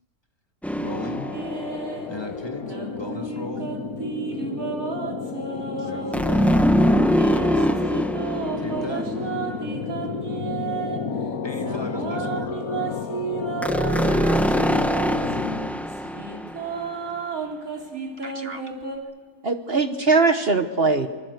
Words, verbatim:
Rolling. And a tick, bonus roll. Keep that. eighty-five is my score. Nine zero. Hey, Tara should have played.